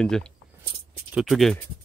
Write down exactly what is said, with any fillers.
이제 저쪽에